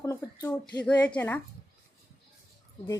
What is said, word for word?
কোনো কিছু ঠিক হয়েছে না।